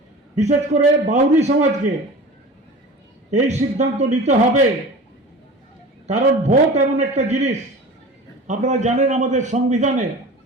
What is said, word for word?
বিশেষ করে বাউরি সমাজকে এই সিদ্ধান্ত নিতে হবে, কারণ ভোট এমন একটা জিনিস, আপনারা জানেন আমাদের সংবিধানে